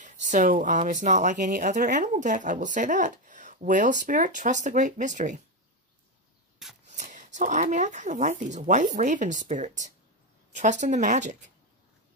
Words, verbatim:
So um, it's not like any other animal deck, I will say that. Whale Spirit, Trust the Great Mystery. So, I mean, I kind of like these. White Raven Spirit, Trust in the Magic.